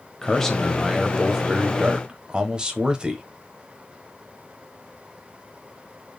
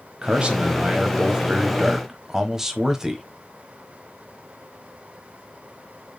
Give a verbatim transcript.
Carson and I are both very dark, almost swarthy.